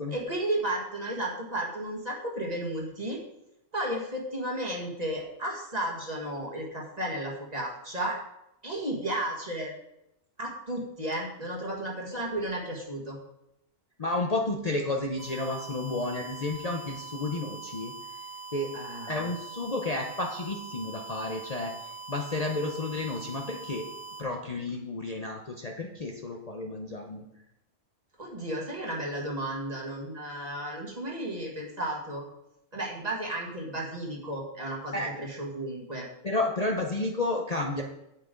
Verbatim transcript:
E quindi partono, esatto, partono un sacco prevenuti, poi effettivamente assaggiano il caffè nella focaccia e gli piace. A tutti, eh. Non ho trovato una persona a cui non è piaciuto. Ma un po' tutte le cose di Genova sono buone, ad esempio anche il sugo di noci, che è un sugo che è facilissimo da fare, cioè basterebbero solo delle noci, ma perché proprio in Liguria è nato? Cioè perché solo qua lo mangiamo? Oddio, sai che è una bella domanda, non, eh, non ci ho mai pensato. Vabbè, di base anche il basilico è una cosa che Eh, cresce ovunque. però, però il basilico cambia